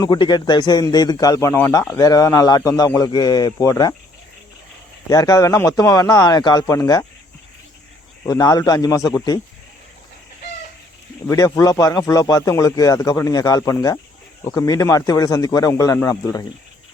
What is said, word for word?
குட்டி கேட்டு தயவுசெய்து இந்த இதுக்கு கால் பண்ண வேண்டாம். வேறு ஏதாவது நான் லாட் வந்து அவங்களுக்கு போடுறேன். யாருக்காவது வேணால் மொத்தமாக வேணால் கால் பண்ணுங்கள். ஒரு நாலு டு அஞ்சு மாதம் குட்டி. வீடியோ ஃபுல்லாக பாருங்கள். ஃபுல்லாக பார்த்து உங்களுக்கு அதுக்கப்புறம் நீங்கள் கால் பண்ணுங்கள். ஓகே, மீண்டும் அடுத்த வீடியோ சந்திக்கும் வரை உங்கள் நண்பன் அப்துல் ரஹீம்.